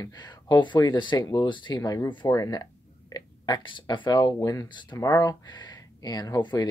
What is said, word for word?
Hopefully the Saint Louis team I root for in the X F L wins tomorrow, and hopefully